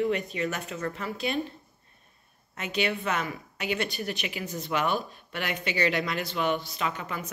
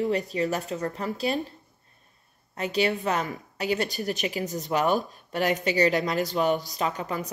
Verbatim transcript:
with your leftover pumpkin. I give um, I give it to the chickens as well, but I figured I might as well stock up on some